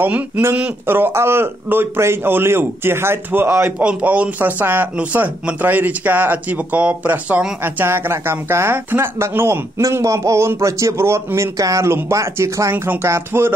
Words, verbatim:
ống nâng rô al đôi preng ô liu chỉ hai thua oi ôn ôn xa xa nụ sơ mình trai richka a chi bạc bạc song a cha cana cam cá thna đặc nôm nâng bom ôn pro chia bột miên ca lùm bạ chỉ khang không cá thua